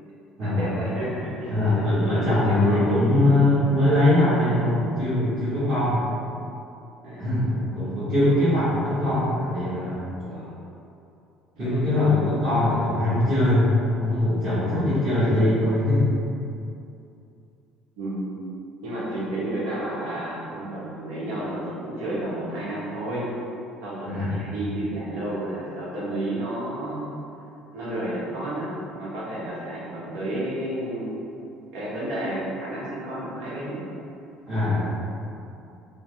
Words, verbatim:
À, đẹp quá. À, ở, ở chợ thì thì cũng ờ, mới lấy nhau nên chưa chưa có con. cũng cũng chưa có kế hoạch là có con, tại vì là Vâng. chưa có kế hoạch là có con thì còn ai đi chơi. Nhưng mà chồng thích đi chơi thì đi thôi. Ừ. Nhưng mà chị thấy người ta bảo là không cần lấy nhau thì chỉ cũng chơi tầm một hai năm thôi, sau rồi thì À, đi đi dài lâu mà sợ tâm lý nó nó lười đẻ con á, mà có thể là sẽ ảnh hưởng tới cái vấn đề khả năng sinh con của hai bên ấy. à